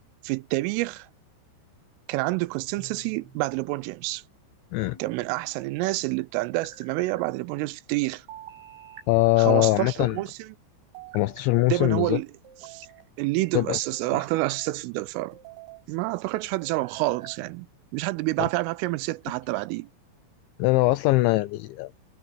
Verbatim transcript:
في التاريخ كان عنده كونسنسسي بعد ليبرون جيمس. م. كان من احسن الناس اللي عندها استمراريه بعد ليبرون جيمس في التاريخ. آه خمستاشر موسم خمستاشر موسم دايما هو الليدر اسس اكتر اساسات في الدفاع. ما اعتقدش حد شبهه خالص يعني، مش حد بيعرف يعرف يعمل ستة حتى بعديه. لانه اصلا يعني